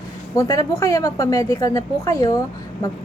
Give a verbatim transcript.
Punta na po kayo, magpa-medical na po kayo, mag